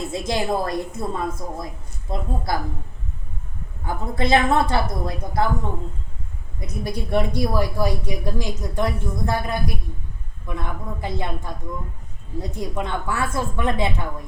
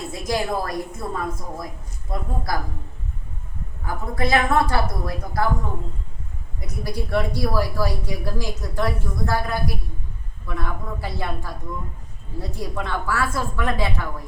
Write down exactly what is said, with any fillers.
જગ્યાએ ન હોય એટલું માણસો હોય પણ શું કામનું? આપણું કલ્યાણ ન થતું હોય તો કામનું એટલી બધી ગળદી હોય તો એ કે ગમે એટલું ત્રણ દિવસ ઉદાગરા કરી પણ આપણું કલ્યાણ થતું નથી. પણ આ પાંચ વર્ષ ભલે બેઠા હોય